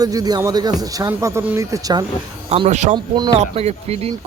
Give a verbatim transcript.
যদি আমাদের কাছে শান পাথর নিতে চান আমরা সম্পূর্ণ আপনাকে ফিডিং